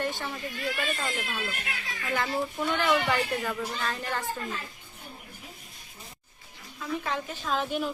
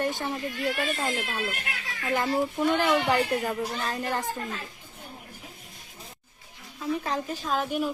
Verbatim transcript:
এসে আমাকে বিয়ে করে তাহলে ভালো, তাহলে আমি পুনরায় ওর বাড়িতে যাবো এবং আইনের আশ্রয় নেব। আমি কালকে সারাদিন